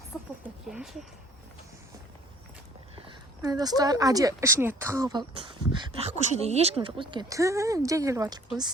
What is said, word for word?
Sıkıldı Frenç'i. Dostlar, acı işine tığıp alıp. Бірақ көшеде ешкім жоқ, өйткені түнде келіп жатырмыз.